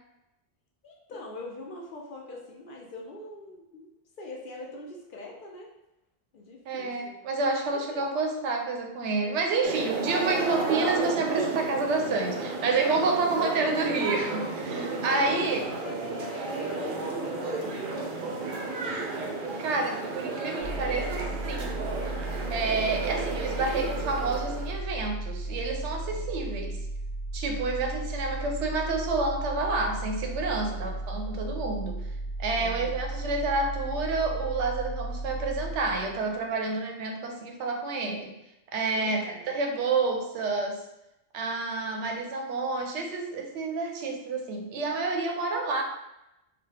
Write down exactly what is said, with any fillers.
Então, eu vi uma fofoca assim, mas eu não sei, assim, ela é tão discreta, né? É difícil. É, mas eu acho que ela chegou a postar coisa com ele. Mas enfim, o dia foi em Campinas e você apresenta a casa da Sandy. Mas aí vamos voltar pro roteiro do Rio. Aí... Cara, por incrível que pareça, sim. É, assim, eles barreiam famosos em eventos. E eles são acessíveis. Tipo, o evento de cinema que eu fui, Matheus Solano tava lá, sem segurança, tava falando com todo mundo. É, o evento de literatura, o Lázaro Ramos foi apresentar, e eu tava trabalhando no evento, consegui falar com ele. É, Thalita Uhum. Rebouças, a Marisa Monte, esses, esses artistas, assim. E a maioria mora lá.